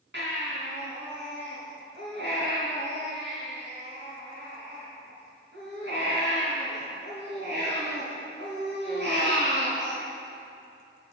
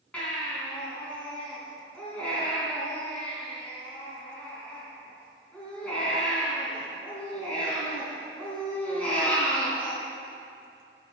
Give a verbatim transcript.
(no speech)